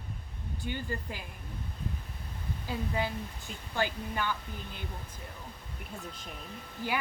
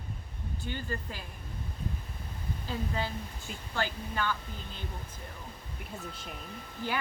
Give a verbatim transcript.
do the thing and then, be- like, not being able to. Because of shame? Yeah.